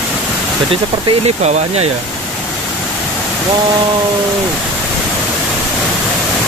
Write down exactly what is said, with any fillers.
Jadi seperti ini bawahnya ya. Wow.